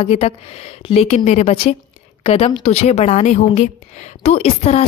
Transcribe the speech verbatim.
आगे तक। लेकिन मेरे बच्चे, कदम तुझे बढ़ाने होंगे। तू इस तरह